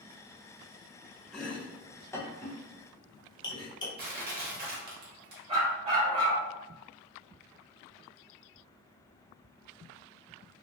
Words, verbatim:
(no speech)